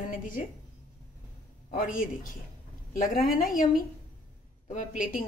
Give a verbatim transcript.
रहने दीजिए। और ये देखिए लग रहा है ना यम्मी। तो मैं प्लेटिंग